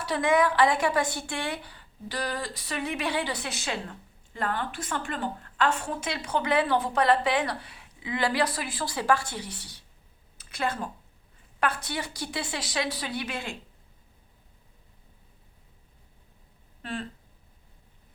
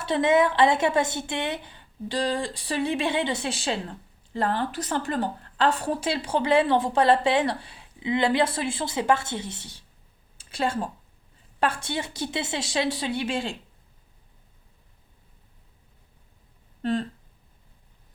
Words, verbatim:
partenaire a la capacité de se libérer de ses chaînes. Là, hein, tout simplement. Affronter le problème n'en vaut pas la peine. La meilleure solution, c'est partir ici. Clairement. Partir, quitter ses chaînes, se libérer. Hmm.